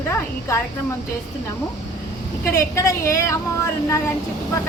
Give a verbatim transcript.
కూడా ఈ కార్యక్రమం చేస్తున్నాము. ఇక్కడ ఎక్కడ ఏ అమ్మవారు ఉన్నా కానీ చుట్టుపక్కల